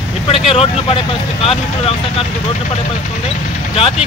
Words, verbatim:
ఇప్పటికే రోడ్డును పడే పరిస్థితి, కార్మికులు వ్యవసాయ కార్మికులు రోడ్డును పడే పరిస్థితి ఉంది. జాతీయ